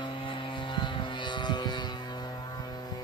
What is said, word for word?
(no speech)